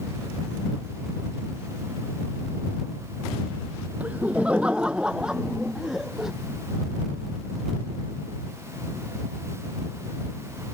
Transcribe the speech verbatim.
(no speech)